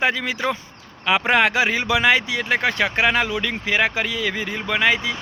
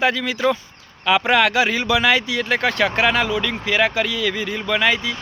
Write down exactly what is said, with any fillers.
તાજી મિત્રો આપણે આગળ રીલ બનાવી હતી એટલે કે ચક્રાના લોડિંગ ફેરા કરીએ એવી રીલ બનાવી હતી।